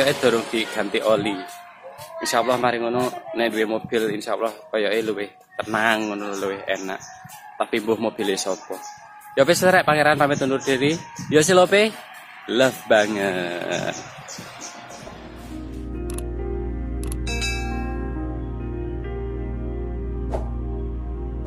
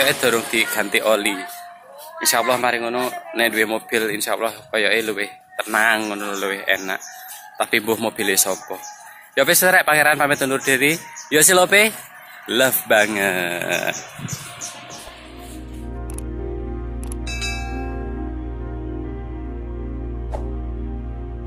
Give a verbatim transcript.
Eh durung diganti oli. Insyaallah mari ngono nek duwe mobil insyaallah koyoke luwih tenang ngono luwih enak. Tapi mbuh mobile sapa. Ya wis rek pangeran pamit undur diri. Yo silope. Love banget.